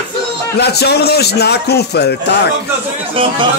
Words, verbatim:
Naciągnąć na kufel, tak.